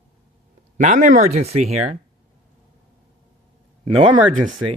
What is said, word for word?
Not an emergency here. No emergency.